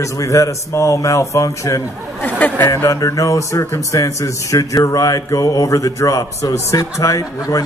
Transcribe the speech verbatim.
We've had a small malfunction, and under no circumstances should your ride go over the drop. So sit tight. We're going